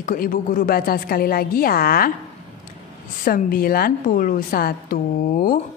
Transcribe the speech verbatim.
Ikut Ibu Guru baca sekali lagi ya. sembilan puluh satu